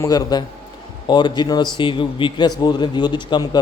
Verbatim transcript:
ਕੰਮ ਕਰਦਾ ਔਰ ਜਿਹਨਾਂ ਦਾ ਸੀ ਵੀਕਨੈਸ ਬਹੁਤ ਰਹਿੰਦੀ ਉਹਦੇ 'ਚ ਕੰਮ ਕਰ